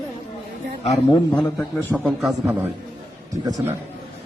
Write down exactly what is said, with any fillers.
আর মন ভালো থাকলে সকল কাজ ভালো হয়, ঠিক আছে না?